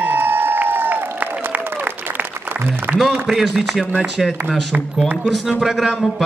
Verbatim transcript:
Но прежде чем начать нашу конкурсную программу,